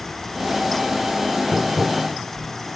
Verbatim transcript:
(no speech)